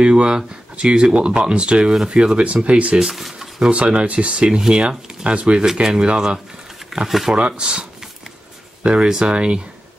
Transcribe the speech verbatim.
to, uh, how to use it, what the buttons do, and a few other bits and pieces. You'll also notice in here, as with again with other Apple products, there is a